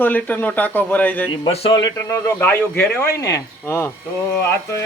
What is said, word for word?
Litre નો ટાંકો ભરાઈ જાય. બસો લીટર નો જો ગાયો ઘેરે હોય ને તો આ તો